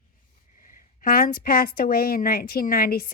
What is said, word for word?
Hans passed away in nineteen ninety-six.